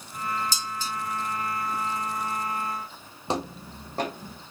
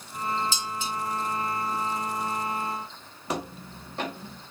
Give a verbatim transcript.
(no speech)